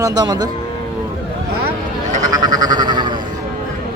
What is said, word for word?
আমাদের